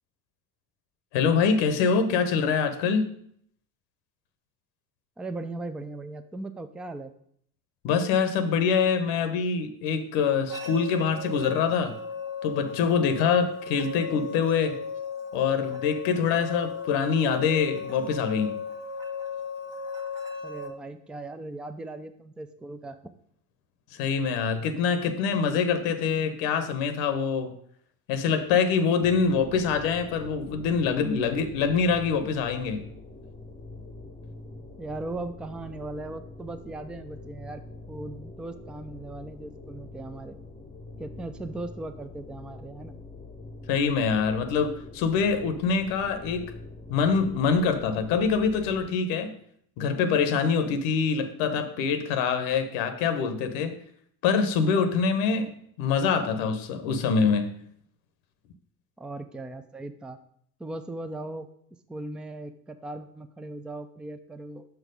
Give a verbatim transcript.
Hello भाई, कैसे हो? क्या चल रहा है आजकल? अरे बढ़िया भाई, बढ़िया बढ़िया। तुम बताओ क्या हाल है। बस यार, सब बढ़िया है। मैं अभी एक अ, स्कूल के बाहर से गुजर रहा था, तो बच्चों को देखा खेलते कूदते हुए, और देख के थोड़ा ऐसा पुरानी यादें वापस आ गई। अरे भाई क्या यार, याद दिला दिया तुमसे स्कूल का। सही में यार, कितना कितने मजे करते थे। क्या समय था वो। ऐसे लगता है कि वो दिन वापस आ जाएं, पर वो वो दिन लग लग लग नहीं रहा कि वापस आएंगे। यार वो अब कहाँ आने वाला है, वो तो बस यादें में बचे हैं यार। वो दोस्त कहाँ मिलने वाले हैं जो स्कूल में थे हमारे। कितने अच्छे दोस्त हुआ करते थे हमारे, है ना। सही में यार, मतलब सुबह उठने का एक मन मन करता था। कभी कभी तो चलो ठीक है, घर पे परेशानी होती थी, लगता था पेट खराब है, क्या क्या बोलते थे, पर सुबह उठने में मजा आता था उस उस समय में। और क्या यार, सही था। सुबह सुबह जाओ स्कूल में, कतार में खड़े हो जाओ, प्रेयर करो।